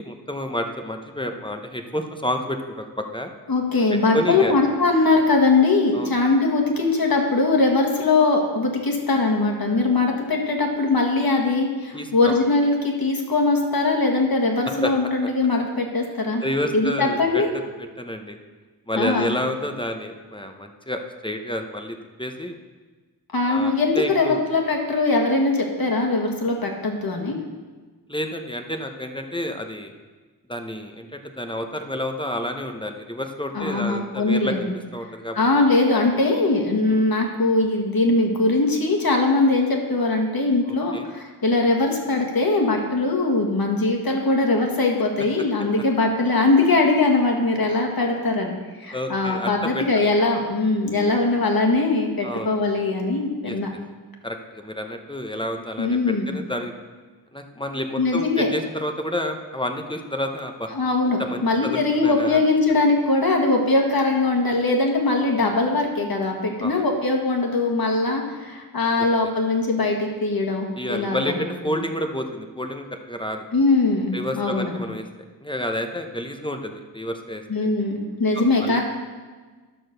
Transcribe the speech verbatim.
మొత్తం మర్చి మర్చిపోయా అంటే హెడ్‌ఫోన్స్‌లో సాంగ్స్ పెట్టుకుంటా ఒక పక్క. ఓకే. పెట్టుకొని బట్టలు ఇగ మడత అన్నారు కదండీ! అవును. చాంటి ఉతికించేటప్పుడు రివర్స్‌లో ఉతికిస్తారనమాట. మీరు మడత పెట్టేటప్పుడు మళ్ళీ అది తీస్తాం. ఒరిజినల్‌కి తీసుకొనొస్తారా? లేదంటే రివర్స్‌లో ఉంటుండగే మడత పెట్టేస్తారా? రివర్స్‌లో ఇది చెప్పండి. పెట్టను పెట్టనండి. మళ్ళీ అది ఆ! ఎలా ఉందో దాన్ని మ మంచిగా స్ట్రెయిట్‌గా మళ్ళీ తిప్పేసి ఆహా! ఆహ్, అంటే ఎందుకు ఇప్పుడు రివర్స్‌లో పెట్టరు? ఎవరైనా చెప్పారా రివర్స్‌లో పెట్టొద్దు అని? లేదండి. అంటే నాకేంటంటే అది దాన్ని ఏంటంటే దాని అవతారం ఎలా ఉందో అలానే ఉండాలి. రివర్స్‌లో ఉంటే ఆహా! అదంతా వేరేలాగా పోనీలెండి. కనిపిస్తా ఉంటది ఆ! కాబట్టి లేదు. అంటే హ్మ్. నాకు ఈ దీని మీ గురించి చాలామంది ఏం చెప్పేవారంటే ఇంట్లో ఓకే. ఇలా రివర్స్ పెడితే బట్టలు మన జీవితాలు కూడా రివర్స్ అయిపోతాయి. అందుకే బట్టలు అందుకే అడిగానన్నమాట మీరెలా పెడతారని. ఆ! ఓకే. అట్లా పద్ధతిగా పెట్టను. ఎలా హ్మ్. ఎలా ఉన్నవి అలానే అవును. పెట్టుకోవాలి అని యెస్. విన్నా. యెస్. కరెక్ట్‌గా మీరన్నట్టు ఎలా ఉందో అలానే హ్మ్. పెడితేనే దానికి నాకు మళ్ళీ మొత్తం నిజంగే. సెట్ చేసిన తర్వాత కూడా అవన్నీ చూసిన తర్వాత అబ్బా! అవును. ఇంత మంచిగా మళ్ళీ తిరిగి సదురుకున్నారా అనిపిస్తుంది. ఉపయోగించడానికి కూడా అది ఉపయోగకరంగా ఉండాలి. లేదంటే మళ్ళీ డబల్ వర్కే కదా! పెట్టినా అవును. ఉపయోగం ఉండదు. మళ్ళా ఆహ్, యెస్. యెస్. లోపల నుంచి బయటికి తీయడం తీయాలి. ఇలాగా. మళ్ళేంటంటే ఫోల్డింగ్ కూడా పోతుంది. ఫోల్డింగ్ కూడా కరెక్ట్‌గా రాదు. హ్మ్. రివర్స్‌లో అవును. గనుక మనం ఏస్తే. ఇంక అదైతే గలీజ్‌గా ఉంటది రివర్స్‌లో ఏస్తే. హ్మ్. మొత్తం నిజమే. మళ్ళీ కానీ